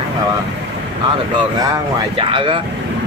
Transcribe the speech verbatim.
Đó là đường á, ngoài chợ á